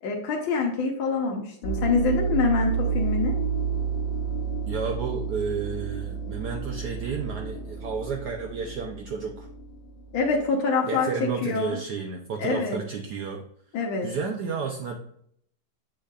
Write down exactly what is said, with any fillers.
Eee, katiyen keyif alamamıştım. Sen izledin mi Memento filmini? Ya bu e, Memento şey değil mi? Hani hafıza kaybı yaşayan bir çocuk Evet, fotoğraflar defterine not ediyor çekiyor. şeyini, fotoğrafları Evet, çekiyor. evet. Güzeldi ya aslında.